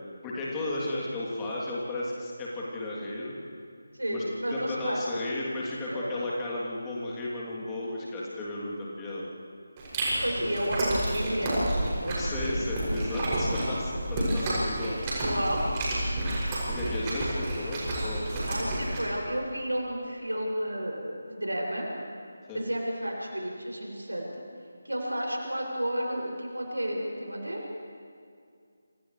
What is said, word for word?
Porque em todas as cenas que ele faz, ele parece que se quer partir a rir, sim, mas tenta não se rir e depois fica com aquela cara do bom me rir, mas não vou, esquece, teve muita piada. Sim, sim, exato, parece que está sempre igual. O que é que és dizer, por favor? Eu vi um filme de drama, a série Parks Street, que ele faz quando ele